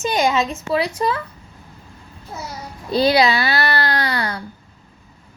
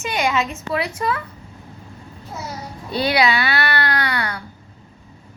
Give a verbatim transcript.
Huggies পড়েছো? এরাম